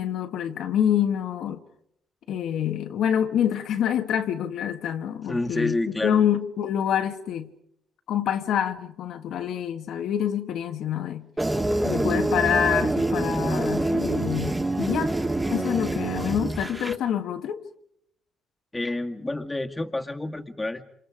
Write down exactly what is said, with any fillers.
por el camino. Eh, bueno, mientras que no haya tráfico, claro está, ¿no? Mm, sí, Porque sí, sea claro. un, un lugar este, con paisajes, con naturaleza, vivir esa experiencia, ¿no? De, de poder parar, parar y, y ya. Eso es lo que a mí me gusta. ¿A ti te gustan los road trips? Eh, bueno, de hecho pasa algo particular